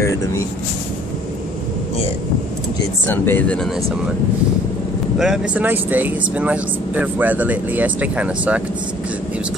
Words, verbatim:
to me. Yeah, did sunbathing in this summer. But um, it's a nice day. It's been a nice bit of weather lately. Yesterday kind of sucked because it was